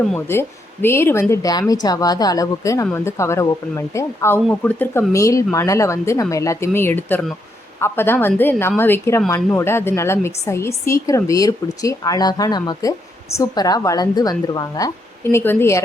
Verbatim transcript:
போது வேறு வந்து டேமேஜ் ஆகாத அளவுக்கு நம்ம வந்து கவரை ஓப்பன் பண்ணிட்டு அவங்க கொடுத்துருக்க மேல் மணலை வந்து நம்ம எல்லாத்தையுமே எடுத்துடணும். அப்போ தான் வந்து நம்ம வைக்கிற மண்ணோட அது நல்லா மிக்ஸ் ஆகி சீக்கிரம் வேறு பிடிச்சி அழகாக நமக்கு சூப்பராக வளர்ந்து வந்துடுவாங்க. இன்றைக்கி வந்து